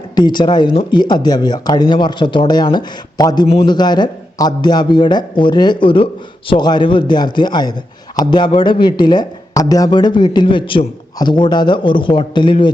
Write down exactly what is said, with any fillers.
ടീച്ചറായിരുന്നു ഈ അധ്യാപിക. കഴിഞ്ഞ വർഷത്തോടെയാണ് പതിമൂന്നുകാരൻ അധ്യാപികയുടെ ഒരേ ഒരു സ്വകാര്യ വിദ്യാർത്ഥി ആയത്. അധ്യാപികയുടെ വീട്ടിലെ അധ്യാപികയുടെ വീട്ടിൽ വെച്ചും അതുകൂടാതെ ഒരു ഹോട്ടലിൽ വെച്ച്